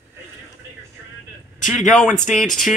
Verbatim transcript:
Two to go in stage two.